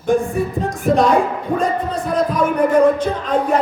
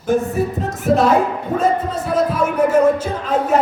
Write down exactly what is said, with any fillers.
በዚህ ጥቅስ ላይ ሁለት መሰረታዊ ነገሮችን አያ